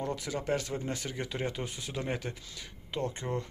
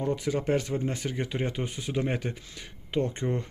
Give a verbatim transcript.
rodos yra persivadinęs, irgi turėtų susidomėti tokiu